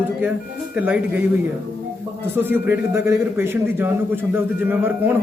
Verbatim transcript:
ਚੁੱਕਿਆ ਤੇ ਲਾਈਟ ਗਈ ਹੋਈ ਹੈ। ਦੱਸੋ ਅਸੀਂ ਆਪਰੇਟ ਕਿੱਦਾਂ ਕਰੀਏ? ਅਗਰ ਪੇਸ਼ੈਂਟ ਦੀ ਜਾਨ ਨੂੰ ਕੁਝ ਹੁੰਦਾ ਉਹਦੇ ਜ਼ਿੰਮੇਵਾਰ ਕੌਣ?